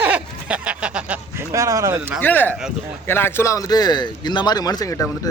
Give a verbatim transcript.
ஏன்னா ஆக்சுவலாக வந்துட்டு இந்த மாதிரி மனுஷங்கிட்ட வந்துட்டு